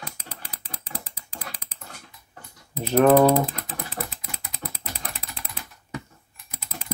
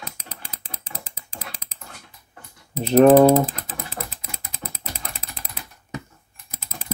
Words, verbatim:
Joe